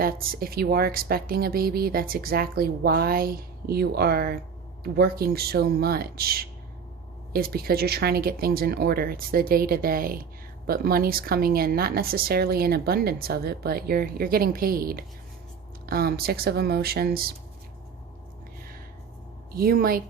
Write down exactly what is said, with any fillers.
That's, if you are expecting a baby, that's exactly why you are working so much, is because you're trying to get things in order. It's the day-to-day, but money's coming in, not necessarily in abundance of it, but you're you're getting paid. Um, Six of Emotions. You might